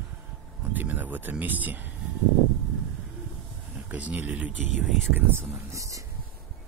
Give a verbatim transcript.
Вот именно в этом месте казнили людей еврейской национальности.